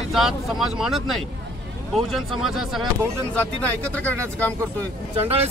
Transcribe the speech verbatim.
जात समाज मानत नाही, बहुजन समाज हा सगळ्या बहुजन जातींना एकत्र करण्याचं काम करतोय. चंडाळे